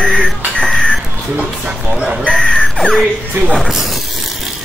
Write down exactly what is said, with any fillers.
Two, fall over. Three, two, one.